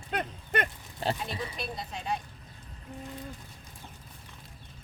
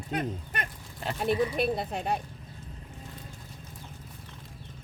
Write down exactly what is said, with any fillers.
อันนี้บุญเพ่งก็ใส่ได้